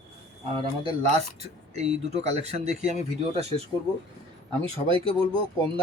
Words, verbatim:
আর আমাদের লাস্ট এই দুটো কালেকশন দেখি আমি ভিডিওটা শেষ করব। আমি সবাইকে বলবো কম